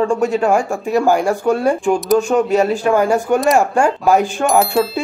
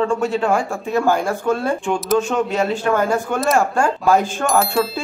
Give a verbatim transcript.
উননব্বই যেটা হয় তার থেকে মাইনাস করলে চোদ্দশো বিয়াল্লিশটা মাইনাস করলে আপনার বাইশশো আটষট্টি